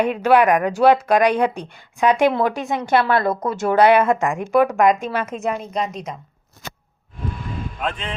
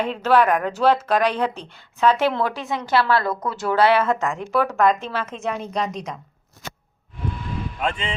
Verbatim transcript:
દ્વારા રજૂઆત કરાઈ હતી, સાથે મોટી સંખ્યામાં લોકો જોડાયા હતા। રિપોર્ટ ભારતી માખીજાણી, ગાંધીધામ। આજે